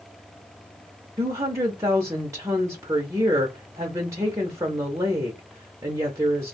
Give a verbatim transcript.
two hundred thousand tons per year have been taken from the lake, and yet there is